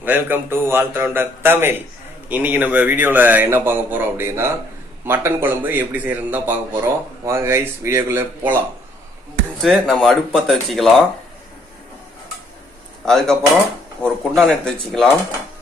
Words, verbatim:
Welcome to allrounder Tamil. இன்னைக்கு நம்ம வீடியோல என்ன பார்க்க போறோம் அப்படின்னா மட்டன் குழம்பு எப்படி செய்யறதுன்னு தான் பார்க்க போறோம். வாங்க கைஸ் வீடியோக்குள்ள போலாம். நம்ம அடுப்பு பத்த வச்சுக்கலாம். அதுக்கப்புறம் ஒரு குண்டான் எடுத்து வச்சுக்கலாம்.